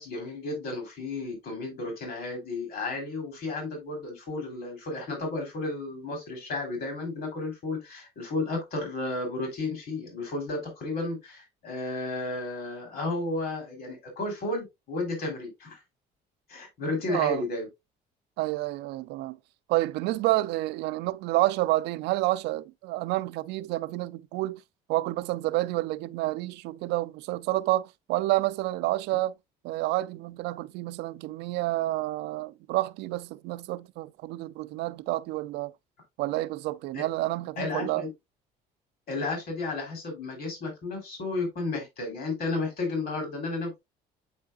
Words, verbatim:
جميل جدًا وفيه كمية بروتين عادي عالي، وفي عندك برضه الفول ال الفول إحنا طبق الفول المصري الشعبي دايمًا بناكل الفول، الفول أكتر بروتين فيه، الفول ده تقريبًا آآ هو يعني كُل فول وادّي تمرين بروتين عالي آه. دايمًا. أيوه، أيوه، أيوه تمام. طيب بالنسبة ل يعني نروح للعشا بعدين، هل العشا أنام خفيف زي ما في ناس بتقول وآكل مثلًا زبادي والّا جبنة قريش وكده وشوية سلطة، والّا مثلًا العشا آآ عادي ممكن آكل فيه مثلًا كمية براحتي بس في نفس الوقت في حدود البروتينات بتاعتي والّا والّا إيه بالضبط يعني، هل أنام خفيف والّا العشا العشا دي على حسب ما جسمك نفسه يكون محتاج، يعني أنت أنا محتاج النهارده إن أنا أنام